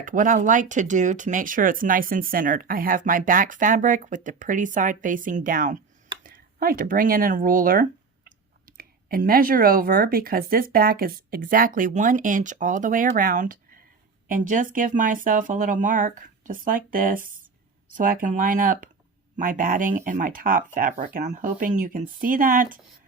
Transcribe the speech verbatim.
What I like to do to make sure it's nice and centered, I have my back fabric with the pretty side facing down. I like to bring in a ruler and measure over, because this back is exactly one inch all the way around, and just give myself a little mark just like this so I can line up my batting and my top fabric. And I'm hoping you can see that.